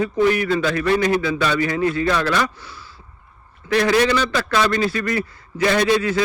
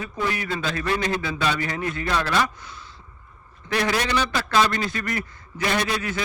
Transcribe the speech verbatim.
ਕੋਈ ਦਿੰਦਾ ਸੀ ਬਈ, ਨਹੀਂ ਦਿੰਦਾ ਵੀ ਹੈ ਨਹੀਂ ਸੀਗਾ ਅਗਲਾ। ਤੇ ਹਰੇਕ ਨਾਲ ਧੱਕਾ ਵੀ ਨਹੀਂ ਸੀ ਵੀ ਜਿਹੇ ਜਿਹੇ ਜਿਸੇ